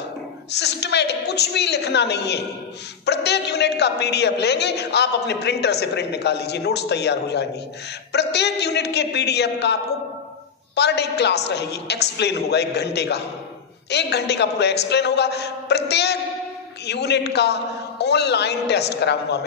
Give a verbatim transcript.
Systematic, कुछ भी लिखना नहीं है। प्रत्येक यूनिट का पीडीएफ लेंगे, आप अपने प्रिंटर से प्रिंट निकाल लीजिए, नोट्स तैयार हो जाएंगी। प्रत्येक यूनिट के पीडीएफ का आपको पर डे क्लास रहेगी, एक्सप्लेन होगा, एक घंटे का एक घंटे का पूरा एक्सप्लेन होगा। प्रत्येक यूनिट का ऑनलाइन टेस्ट कराऊंगा मैं।